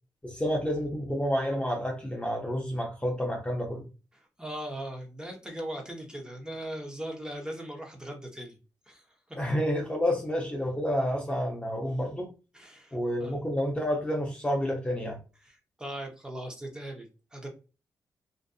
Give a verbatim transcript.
السمك لازم يكون بكميه معينه مع الاكل مع الرز مع الخلطه مع الكلام ده كله. اه اه، ده انت جوعتني كده، انا الظاهر لا لازم اروح اتغدى تاني. خلاص ماشي، لو كده اصلا هقوم برضو، آه. وممكن لو انت قاعد كده نص ساعه اجي لك تاني يعني. طيب خلاص نتقابل.